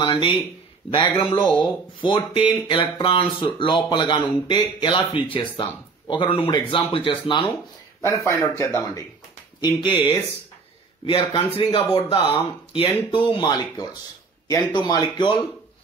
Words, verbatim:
అనండి డయాగ్రామ్ లో fourteen electrons లోపలగానే ఉంటే ఎలా ఫిల్ చేస్తాం ఒక రెండు మూడు ఎగ్జాంపుల్ చేస్తున్నాను దాన్ని ఫైండ్ అవుట్ చేద్దామండి. In case we are considering about the N two molecules N two molecule